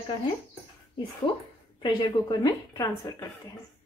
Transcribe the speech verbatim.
का है, इसको प्रेशर कुकर में ट्रांसफ़र करते हैं।